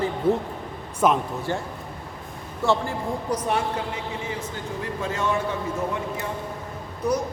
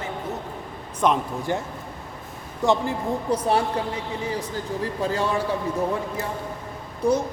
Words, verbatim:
भूख शांत हो जाए। तो अपनी भूख को शांत करने के लिए उसने जो भी पर्यावरण का विदोहन किया, तो